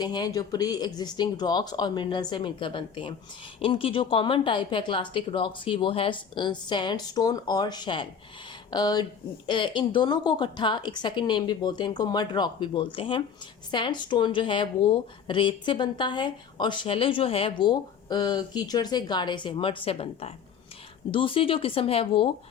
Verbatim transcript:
हैं जो pre existing rocks और मिनरल से मिलकर बनते हैं। इनकी जो कॉमन टाइप है क्लास्टिक रॉक्स की वो है सैंडस्टोन और शैल। इन दोनों को इकट्ठा एक सेकंड नेम भी बोलते हैं, इनको मड रॉक भी बोलते हैं। सैंडस्टोन जो है वो रेत से बनता है और शैले जो है वो कीचड़ से गाढ़े से मड से बनता है। दूसरी जो किस्म है वो